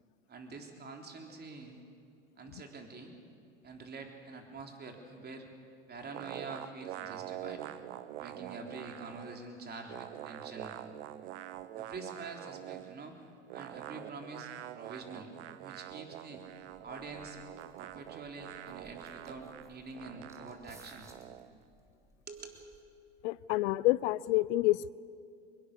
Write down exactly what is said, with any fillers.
And this constancy, uncertainty, can relate an atmosphere where paranoia feels justified, making every conversation charged with tension, every smile suspect, you know, and every promise provisional, which keeps the audience perpetually on edge without needing an overt action. And another fascinating is